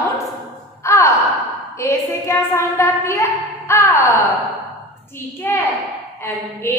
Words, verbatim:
आ, ए से क्या साउंड आती है? आ, ठीक है। एंड ए